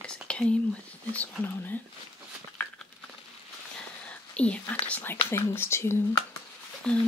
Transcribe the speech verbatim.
because it came with this one on it. Yeah, I just like things to um,